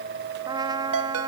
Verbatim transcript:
(no speech)